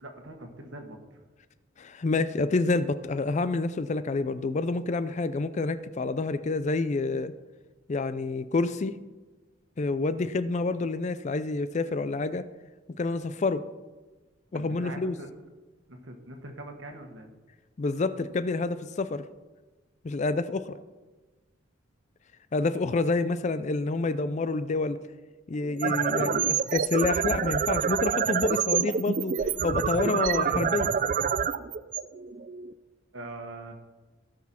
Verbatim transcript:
لا قلت لك هطير زي البط. ماشي، اطير زي البط، هعمل نفس اللي قلت لك عليه. برضو برضو ممكن اعمل حاجه، ممكن اركب على ظهري كده زي آه، يعني كرسي، آه، وادي خدمه برضو للناس اللي عايز يسافر ولا حاجه، ممكن انا اسفره واخد انت منه عايز الناس فلوس. الناس الناس تركبك يعني ولا ايه؟ بالظبط، تركبني لهدف السفر مش لاهداف اخرى. اهداف اخرى زي مثلا ان هم يدمروا الدول، ي... ي... يعني أس- كسلاح، لا ما ينفعش. ممكن احط في بقي صواريخ برضو وابقى طياره حربيه. آه